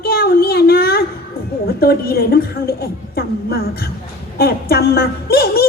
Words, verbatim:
แก้วเนี่ยนะโอ้โหตัวดีเลยน้ำค้างเลยแอบจำมาค่ะแอบจำมานี่มี